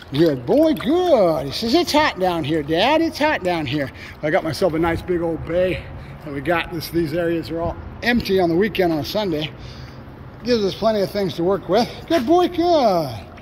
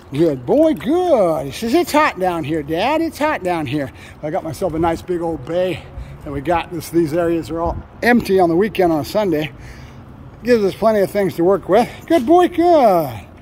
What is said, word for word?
Good boy, good. He says, it's hot down here, Dad. It's hot down here. I got myself a nice big old bay that we got. This, these areas are all empty on the weekend on a Sunday. Gives us plenty of things to work with. Good boy, good.